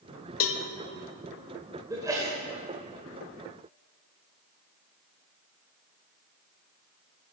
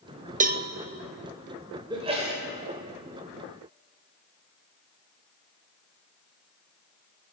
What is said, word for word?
(no speech)